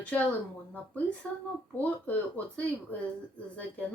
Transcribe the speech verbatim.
Челему написано по оцей затягнути.